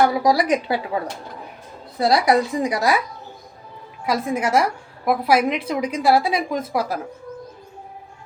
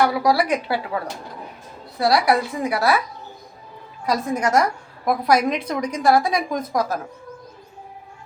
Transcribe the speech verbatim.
చేపల కూరలో గట్టి పెట్టకూడదు. సరే కలిసింది కదా కలిసింది కదా ఒక ఫైవ్ మినిట్స్ ఉడికిన తర్వాత నేను పులిసిపోతాను.